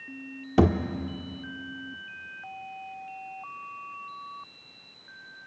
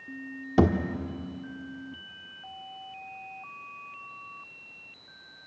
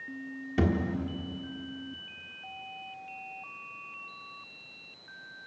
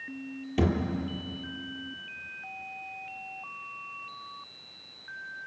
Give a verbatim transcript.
(no speech)